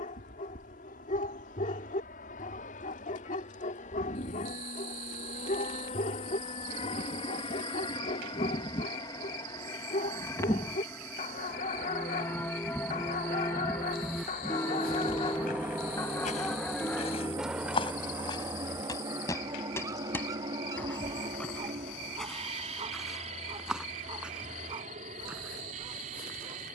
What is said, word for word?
(no speech)